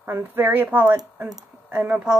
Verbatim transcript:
I'm very apolo- I'm, I'm apologizing.